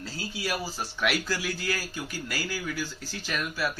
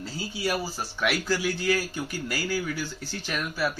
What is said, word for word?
नहीं किया वो सब्सक्राइब कर लीजिए, क्योंकि नई नई वीडियोस इसी चैनल पे आती